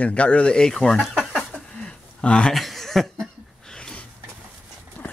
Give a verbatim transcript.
And got rid of the acorn. All right.